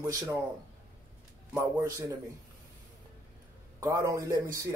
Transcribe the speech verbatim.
wishing on my worst enemy. God only let me see